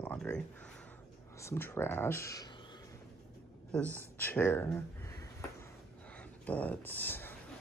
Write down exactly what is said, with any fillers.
laundry. Some trash. His chair. But